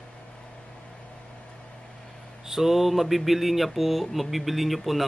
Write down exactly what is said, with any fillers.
So mabibili niya po, mabibili niyo po ng